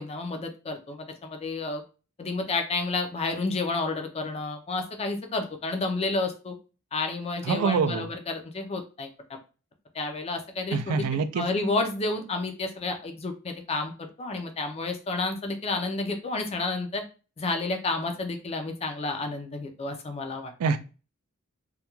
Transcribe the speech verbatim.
ना, मग मदत करतो. मग त्याच्यामध्ये अ, कधी मग त्या टाईमला बाहेरून जेवण ऑर्डर करणं, मग असं काहीसं करतो. कारण दमलेलो असतो आणि मग हो, जेवण हो, हो. बरोबर कर म्हणजे होत नाही पटापट. तर त्यावेळेला असं काहीतरी छोटे-छोटे नक्कीच. रिवॉर्ड्स देऊन आम्ही ते सगळ्या एकजुटीने ते काम करतो आणि मग त्यामुळे सणांचा देखील आनंद घेतो आणि सणानंतर झालेल्या कामाचा देखील आम्ही चांगला आनंद घेतो, असं मला वाटतं.